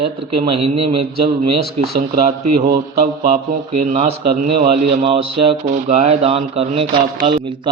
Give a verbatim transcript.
चैत्र के महीने में जब मेष की संक्रांति हो तब पापों के नाश करने वाली अमावस्या को गाय दान करने का फल मिलता